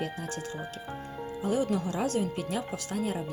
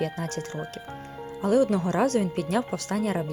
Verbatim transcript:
п'ятнадцять років. Але одного разу він підняв повстання рабів